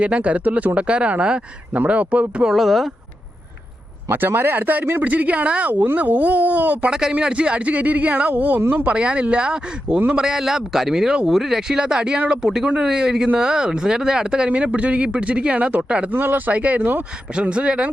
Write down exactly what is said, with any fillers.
ചേട്ടാൻ കരുത്തുള്ള ചൂണ്ടക്കാരാണ് നമ്മുടെ ഒപ്പം ഇപ്പോൾ ഉള്ളത്. മച്ചന്മാരെ അടുത്ത കരിമീൻ പിടിച്ചിരിക്കുകയാണ്. ഒന്ന് ഓ പടക്കരിമീൻ അടിച്ച് അടിച്ച് കയറ്റിയിരിക്കുകയാണ്. ഓ ഒന്നും പറയാനില്ല ഒന്നും പറയാനില്ല കരിമീനുകൾ ഒരു രക്ഷയില്ലാത്ത അടിയാണ് ഇവിടെ പൊട്ടിക്കൊണ്ട് ഇരിക്കുന്നത്. റിൻസൺ ചേട്ടൻ അടുത്ത കരിമീനെ പിടിച്ചൊരുക്കി പിടിച്ചിരിക്കുകയാണ്. തൊട്ടടുത്തു നിന്നുള്ള സ്ട്രൈക്കായിരുന്നു. പക്ഷേ റിൻസൺ ചേട്ടൻ